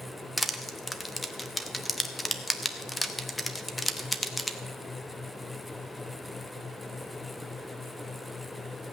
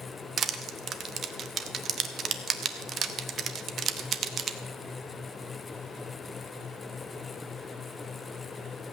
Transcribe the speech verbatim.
(no speech)